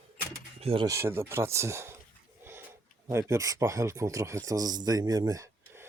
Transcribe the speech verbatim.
Biorę się do pracy. Najpierw szpachelką trochę to zdejmiemy